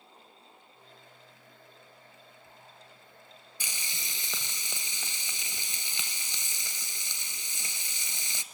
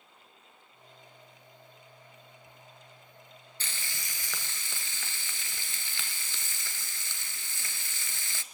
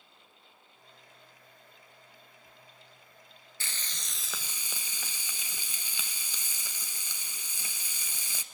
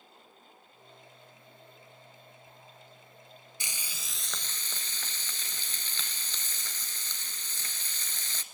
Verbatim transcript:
(no speech)